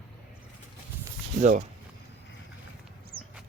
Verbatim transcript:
જો